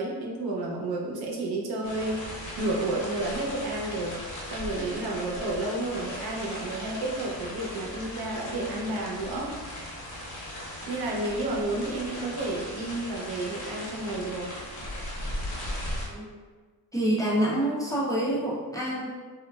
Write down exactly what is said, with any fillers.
Nên thường là mọi người cũng sẽ chỉ đi chơi nửa buổi thôi là hết Hội An rồi. Xong rồi nếu là muốn ở lâu hơn ở Hội An thì mọi người hay kết hợp với việc mà đi ra bãi biển An Bàng nữa. Như là nếu như mà muốn thì có thể đi và về Hội An trong ngày rồi. Thì Đà Nẵng so với Hội An